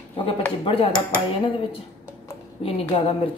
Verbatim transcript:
क्योंकि आप चिब्बड़ ज़्यादा पाए हैं ना, ये ज़्यादा मिर्च